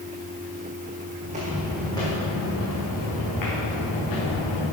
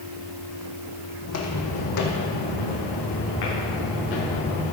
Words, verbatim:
(no speech)